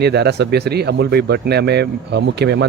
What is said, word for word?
ધારાસભ્ય શ્રી અમુલભાઈ ભટ્ટને અમે મુખ્ય મહેમાન